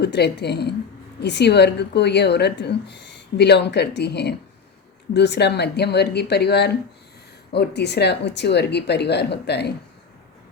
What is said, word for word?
रहते हैं, इसी वर्ग को यह औरत बिलोंग करती है। दूसरा मध्यम वर्गीय परिवार और तीसरा उच्च वर्गीय परिवार होता है।